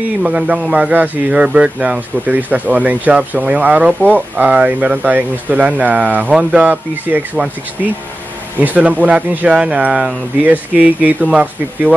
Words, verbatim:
Magandang umaga, si Herbert ng Scooteristas Online Shop. So ngayong araw po ay meron tayong installan na Honda P C X one sixty. Installan po natin siya ng D S K K two Max fifty-one